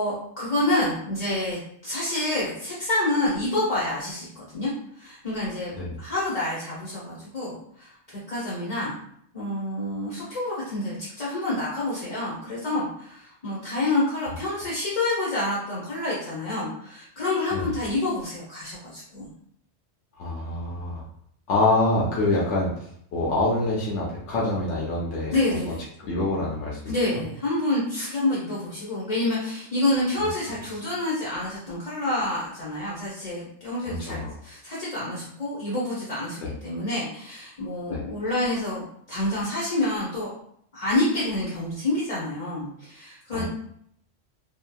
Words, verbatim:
어 그거는 인제 사실 색상은 입어 봐야 아실 수 있거든요. 그러니까 인제 네. 하루 날 잡으셔 가지고 백화점이나 어 쇼핑몰 같은 데를 직접 한번 나가 보세요. 그래서 뭐 다양한 컬러 평소에 시도해 보지 않았던 컬러 있잖아요. 그런 걸 한번 네. 다 입어 보세요 가셔 가지고. 아. 아 그 약간 뭐 아울렛이나 백화점이나 이런 데 가서 네네네. 직접 입어 보라는 말씀이시죠? 네. 한번 한번 입어 보시고 왜냐면 이거는 평소에 잘 도전하지 않으셨던 컬러잖아요. 사실 제 평소에 잘 그쵸. 사지도 않으셨고 입어 보지도 않으셨기 네. 때문에 뭐 네. 온라인에서 당장 사시면 또 안 입게 되는 경우도 생기잖아요. 그런 아.